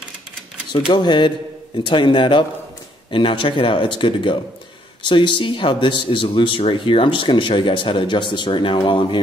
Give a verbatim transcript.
So go ahead and tighten that up, and now check it out, it's good to go. So you see how this is looser right here? I'm just going to show you guys how to adjust this right now while I'm here.